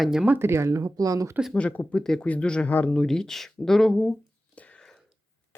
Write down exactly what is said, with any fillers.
Матеріального плану. Хтось може купити якусь дуже гарну річ, дорогу.